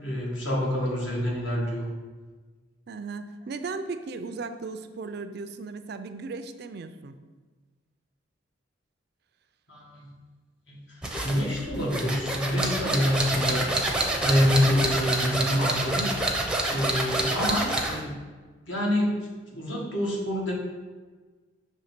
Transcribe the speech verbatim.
Eee, müsabakalar üzerinden ilerliyor. Hı hı. Neden peki Uzak Doğu sporları diyorsun da mesela bir güreş demiyorsun? Güneş de olabilir. Güneş de aynı aslında dayanıklılığı bir faktör. Eee, ama, eee, yani Uzak Doğu sporu